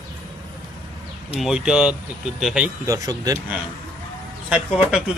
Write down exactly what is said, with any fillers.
মইটা একটু দেখাই দর্শকদের। হ্যাঁ, সাইড কভারটা একটু